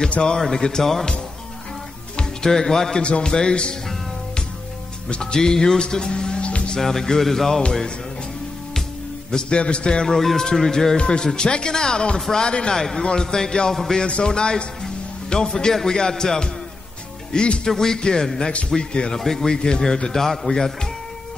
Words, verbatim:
Guitar and the guitar, Mister Eric Watkins on bass, Mister Gene Houston, sounding good as always. Huh? Miss Debbie Stanbro, yours truly, Jerry Fisher, checking out on a Friday night. We want to thank y'all for being so nice. Don't forget, we got uh, Easter weekend next weekend, a big weekend here at the dock. We got